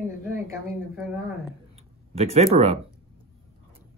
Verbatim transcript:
The drink, I mean the put on it. Vicks Vapor Rub.